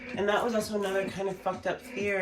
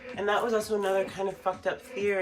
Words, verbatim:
And that was also another kind of fucked up fear.